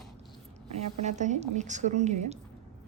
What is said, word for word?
आणि आपण आता हे मिक्स करून घेऊया.